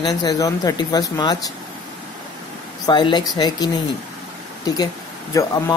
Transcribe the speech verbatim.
Finance as on thirty first March five lakhs है कि नहीं, ठीक है। जो अमाउंट